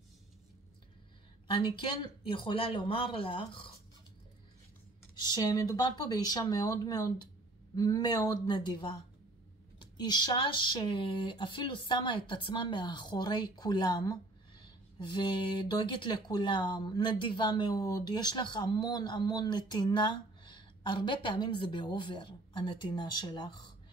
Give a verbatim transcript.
אני כן יכולה לומר לך שמדובר פה באישה מאוד מאוד מאוד נדיבה. אישה שאפילו שמה את עצמה מאחורי כולם ודואגת לכולם, נדיבה מאוד, יש לך המון המון נתינה, הרבה פעמים זה באובר הנתינה שלך.